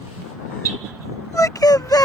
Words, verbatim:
Look at that.